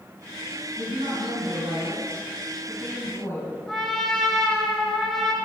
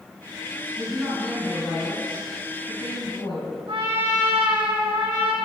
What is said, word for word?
Did not have the right to be born.